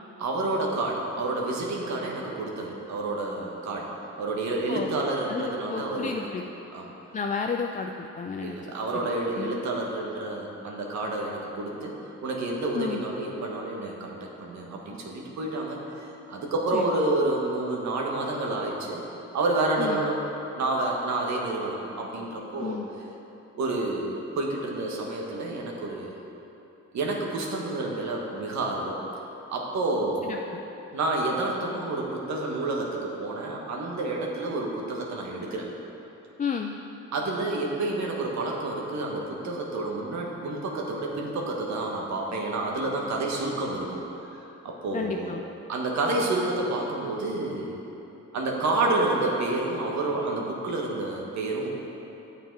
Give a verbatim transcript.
அவரோட கார்ட், அவரோட விசிட்டிங் கார்ட எனக்கு குடுத்தது. அவரோட கார்ட். அவரோட எழு ஓ! எழுத்தாளர்ன்றதுனால அவரு புரியுது, புரியுது. ஆமா. நான் வேற ஏதோ கார்ட் குடுத்தாங்கன்னு இல்ல, இல்ல. நெனச்சேன். அவரோட சரி. எழு எழுத்தாளர்ன்ற அந்த கார்ட எனக்கு குடுத்து, "உனக்கு எந்த ம். உதவினாலும், எப்பனாலும் என்ன கான்டாக்ட் பண்ணு" அப்படின்னு சொல்லிட்டு போயிட்டாங்க. அதுக்கப்புறம் சரி. ஒரு ஒரு மூணு, நாலு மாதங்கள் ஆயிருச்சு. அவர் வேற ம். நிறுவனம், நான் வே நான் அதே நிறுவனம் அப்படின்றப்போ, ம். ஒரு போய்க்கிட்டு இருந்த சமயத்துல எனக்கு ஒரு எனக்கு புஸ்தகங்கள் மேல மிக ஆர்வம். அப்போ சிறப்பு. நான் எதார்த்தமா ஒரு புத்தக நூலகத்துக்கு போனேன். அந்த இடத்துல ஒரு புத்தகத்த நான் எடுக்கிறேன். ம். அதுல எப்பயுமே எனக்கு ஒரு பழக்கம் இருக்கு. அந்த புத்தகத்தோட முன்னாடி முன்பக்கத்த விட பின்பக்கத்த தான் நான் பார்ப்பேன். ஏன்னா, அதுல தான் கதை சுருக்கம் இருக்கும். அப்போ கண்டிப்பா. அந்த கதை சுருக்கத்த பார்க்கும்போது, அந்த கார்டுல இருந்த பேரும், அவரோட அந்த புக்ல இருந்த பேரும்